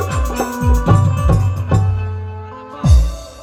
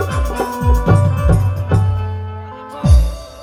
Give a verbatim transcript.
(no speech)